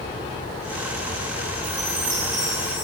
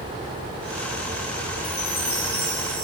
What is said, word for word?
(no speech)